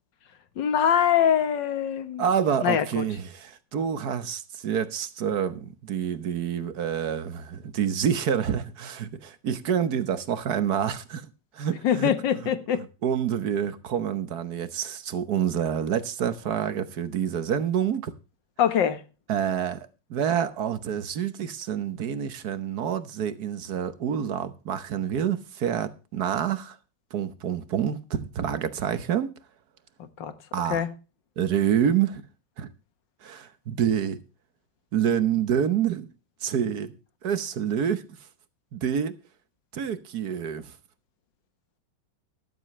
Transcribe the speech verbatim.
Nein. Aber Naja, okay, gut. du hast jetzt äh, die, die, äh, die sichere. Ich gönne dir das noch einmal. Und wir kommen dann jetzt zu unserer letzten Frage für diese Sendung. Okay. Äh, wer auf der südlichsten dänischen Nordseeinsel Urlaub machen will, fährt nach Punkt, Punkt, Punkt, Fragezeichen. Oh Gott, A. okay. Röm, B. London, C. Oslo, D. Tokio.